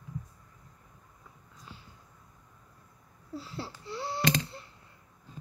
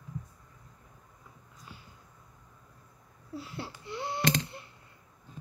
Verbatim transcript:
(no speech)